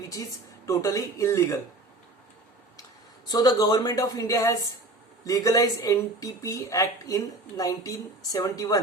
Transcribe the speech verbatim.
which is totally illegal. So the government of India has legalized N T P Act in nineteen seventy-one.